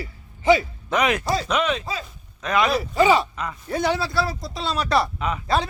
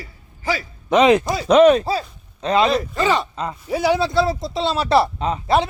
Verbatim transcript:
ఏం కొత్తలన్నమాట